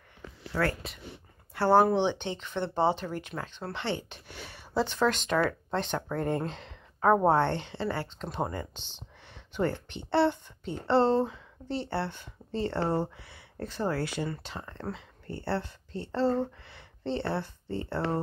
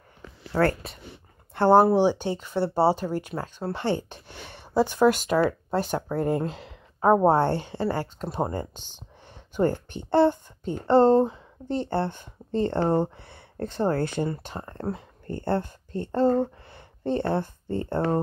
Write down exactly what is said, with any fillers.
Alright, how long will it take for the ball to reach maximum height? Let's first start by separating our y and x components. So we have P F, P O, V F, V O, acceleration, time. P F, P O, V F, V O,